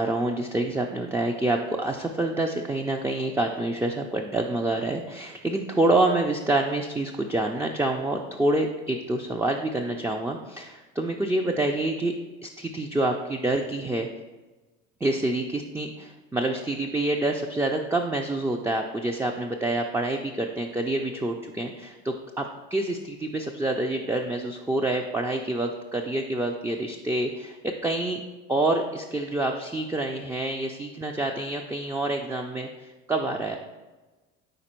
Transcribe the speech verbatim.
रहा हूँ, जिस तरीके से आपने बताया कि आपको असफलता से कहीं न कहीं एक आत्मविश्वास आपका डगमगा रहा है। लेकिन थोड़ा और मैं विस्तार में इस चीज़ को जानना चाहूँगा और थोड़े एक दो सवाल भी करना चाहूँगा। तो मेरे को ये बताइए कि ये स्थिति जो आपकी डर की है, ये स्थिति कितनी मतलब स्थिति पे ये डर सबसे ज़्यादा कब महसूस होता है आपको? जैसे आपने बताया आप पढ़ाई भी करते हैं, करियर भी छोड़ चुके हैं, तो आपको किस स्थिति पे सबसे ज़्यादा ये डर महसूस हो रहा है? पढ़ाई के वक़्त, करियर के वक़्त या रिश्ते या कहीं और स्किल जो आप सीख रहे हैं या सीखना चाहते हैं या कहीं और एग्ज़ाम में, कब आ रहा है?